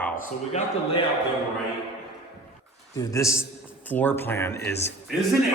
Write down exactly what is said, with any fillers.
Wow. So we got the layout done right. Dude, this floor plan is... Isn't it?